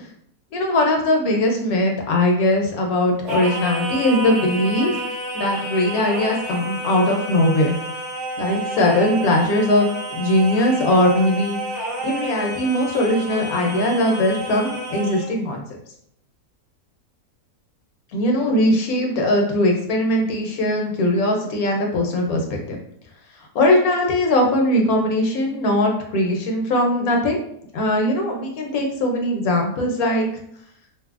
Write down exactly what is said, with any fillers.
You know, one of the biggest myth, I guess, about originality is the belief that great ideas come out of nowhere, like sudden flashes of genius, or maybe in reality, most original ideas are built from existing concepts. You know, reshaped uh, through experimentation, curiosity, and a personal perspective. Originality is often recombination, not creation from nothing. Uh, you know, we can take so many examples like